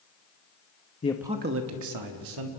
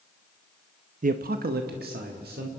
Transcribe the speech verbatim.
The apocalyptic side was some